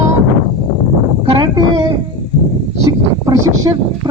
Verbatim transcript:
karate शिक प्रशिक्षक